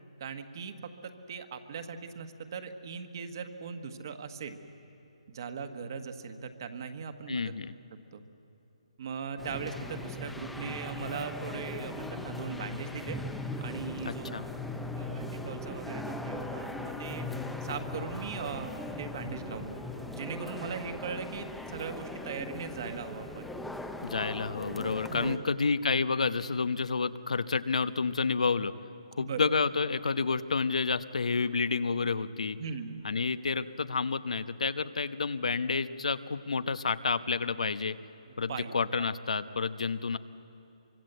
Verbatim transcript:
कारण की फक्त ते आपल्यासाठीच नसतं, तर इन केस जर कोण दुसरं असेल, ज्याला गरज असेल, तर त्यांनाही आपण हं, मदत हं. करू शकतो. मग त्यावेळेस तिथं दुसऱ्या ग्रुपने मला थोडे म्हणतात ना दोन बँडेज दिले आणि अच्छा. अ, डेटॉलचा वगैरे वापर करून ते साफ करून मी अ, ते बँडेज लावलं. जेणेकरून मला हे कळलं की सगळ्या गोष्टी तयारीने जायला हवं आपण. जायला हवं. बरोबर. कारण हो, कधी काही बघा जसं तुमच्यासोबत खरचटण्यावर तुमचं निभावलं. खूपदा काय बरोबर. होतं एखादी गोष्ट म्हणजे जास्त हेवी ब्लीडिंग वगैरे होती हं, आणि ते रक्त थांबत नाही. तर त्याकरता एकदम बँडेजचा खूप मोठा साठा आपल्याकडे पाहिजे. परत जे पाहिजे, कॉटन पाहिजे. असतात, परत जंतुनाशक